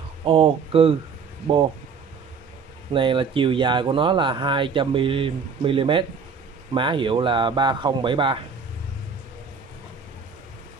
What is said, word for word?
ô cư bô này là chiều dài của nó là hai trăm mi li mét, mã hiệu là ba không bảy ba.